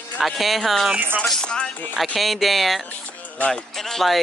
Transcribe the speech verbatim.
I can't hum. I can't dance. Like, like.